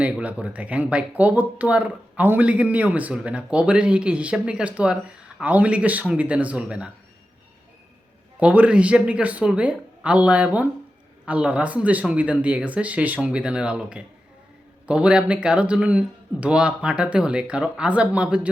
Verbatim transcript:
এগুলা করে থাকে। হ্যাঁ ভাই, কবর তো আর আওয়ামী লীগের নিয়মে চলবে না, কবরের হিসাব নিকাশ তো আর আওয়ামী লীগের সংবিধানে চলবে না। কবরের হিসাব নিকাশ চলবে আল্লাহ এবং আল্লাহ রাসূল যে সংবিধান দিয়ে গেছে সেই সংবিধানের আলোকে। কবরে আপনি কারোর জন্য দোয়া পাঠাতে হলে, কারো আযাব মাপের জন্য